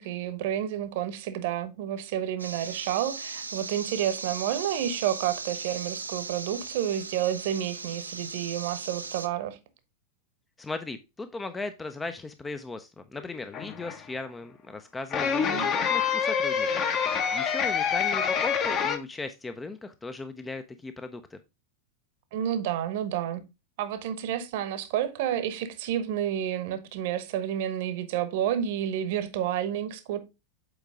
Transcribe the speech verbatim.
и брендинг он всегда, во все времена решал. Вот интересно, можно еще как-то фермерскую продукцию сделать заметнее среди массовых товаров? Смотри, тут помогает прозрачность производства. Например, видео с фермы, рассказы о жизни животных и сотрудников. Еще уникальная упаковка и участие в рынках тоже выделяют такие продукты. Ну да, ну да. А вот интересно, насколько эффективны, например, современные видеоблоги или виртуальные экскурсии?